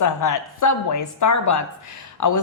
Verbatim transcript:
Pizza Hut, Subway, Starbucks. I was